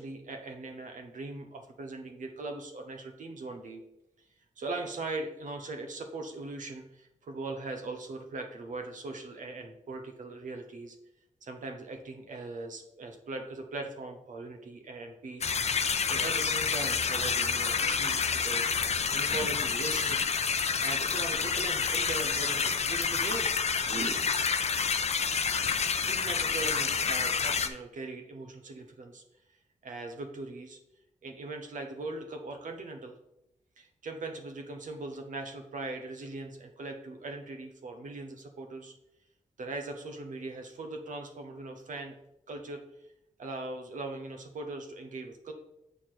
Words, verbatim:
and, and, and dream of representing their clubs or national teams one day. So alongside alongside its supports evolution, football has also reflected wider social and, and political realities, sometimes acting as as, plat- as a platform for unity and peace, but at the same time providing more issues, inequality, racism, and economic influence within the world. These natural tournaments have often you know, carried emotional significance as victories in events like the World Cup or Continental Championships become symbols of national pride, resilience, and collective identity for millions of supporters. The rise of social media has further transformed, you know, fan culture, allows allowing you know supporters to engage with cul-